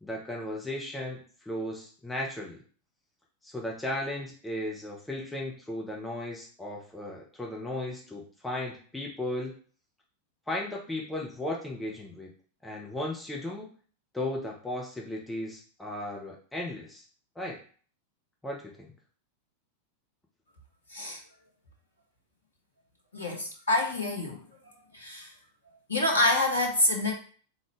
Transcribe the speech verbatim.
the conversation flows naturally. So the challenge is uh, filtering through the noise of uh, through the noise to find people, find the people worth engaging with. And once you do, though the possibilities are endless, right? What do you think? Yes, I hear you. You know, I have had cynic